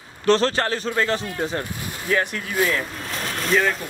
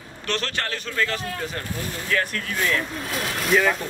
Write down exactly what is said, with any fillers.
दो सौ चालीस रुपए का सूट है सर, ये ऐसी चीजें हैं। ये देखो